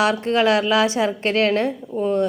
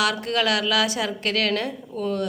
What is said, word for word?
dark കളറിലെ ആ ശർക്കരയാണ്